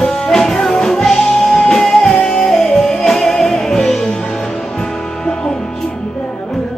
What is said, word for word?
(no speech)